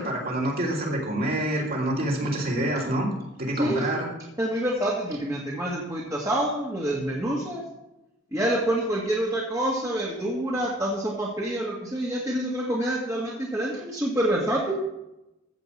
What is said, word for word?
para cuando no quieres hacer de comer, cuando no tienes muchas ideas, ¿no? De qué comprar. Es muy versátil porque me tengas el pollito asado, lo desmenuzas y ya le pones cualquier otra cosa, verdura, tanto sopa fría, lo que sea, y ya tienes otra comida totalmente diferente. Súper versátil.